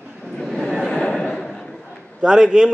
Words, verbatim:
ક્યારેક એમ